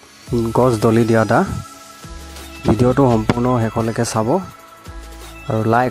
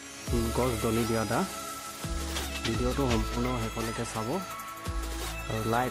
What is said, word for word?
গছ দলি দিয়া দা ভিডিঅ'টো সম্পূৰ্ণ শেষলৈকে চাব আৰু লাইক